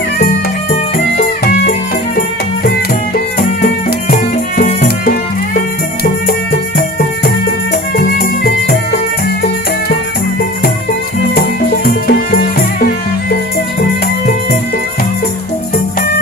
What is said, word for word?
(no speech)